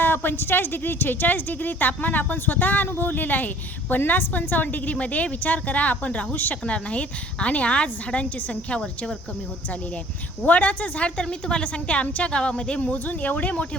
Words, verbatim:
पंचेचाळीस degree छेचाळीस degree तापमान आपण स्वतः अनुभवलेलं आहे. पन्नास पंचावन्न डिग्रीमध्ये विचार करा आपण राहूच शकणार नाहीत. आणि आज झाडांची संख्या वरचेवर कमी होत चाललेली आहे. वडाचं झाड तर मी तुम्हाला सांगते आमच्या गावामध्ये मोजून एवढे मोठे